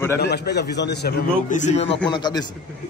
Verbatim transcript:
Não, mas pega a visão desse chave, esse mesmo a pôr na cabeça.